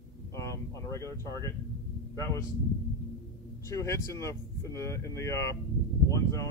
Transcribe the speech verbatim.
um, on a regular target. That was two hits in the in the in the uh, one zone.